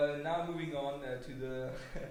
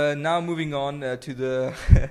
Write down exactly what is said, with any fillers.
Uh, now moving on uh, to the